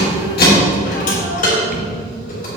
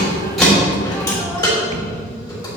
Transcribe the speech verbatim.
(no speech)